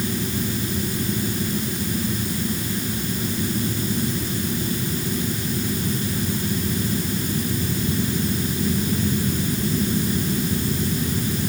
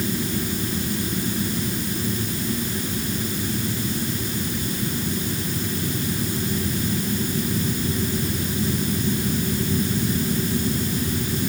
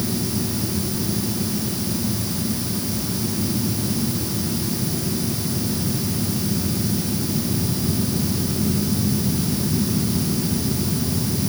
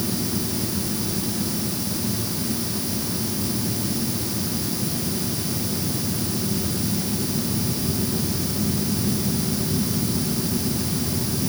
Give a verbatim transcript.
(no speech)